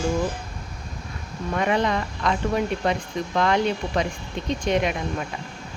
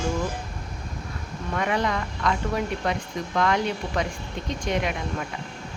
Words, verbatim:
మరలా అటువంటి పరిస్థితి బాల్యపు పరిస్థితికి చేరాడనమాట.